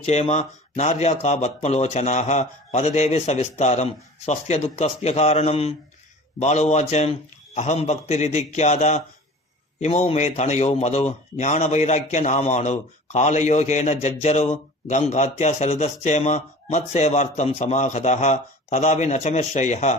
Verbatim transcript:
क्षेम नार्याका पद्मलोचनाः पददेवी सविस्तारं स्वस्य दुःखस्य कारणं। बालोवाच अहं भक्तिरिति ख्याता इमौ मे तनयो मदौ ज्ञानवैराग्यनामानौ कालयोगेन जज्जरौ गङ्गात्या सरितश्चेम मत्सेवार्थं समागतः तदापि न च मे श्रेयः